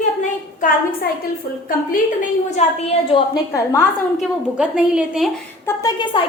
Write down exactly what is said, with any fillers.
अपने कार्मिक cycle full complete नहीं हो जाती है, जो अपने कर्मास हैं उनके वो भुगत नहीं लेते हैं, तब तक ये